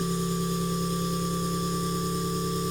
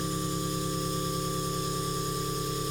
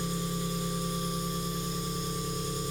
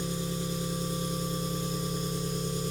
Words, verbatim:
(no speech)